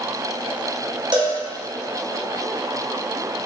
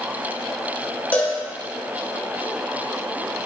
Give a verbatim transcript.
(no speech)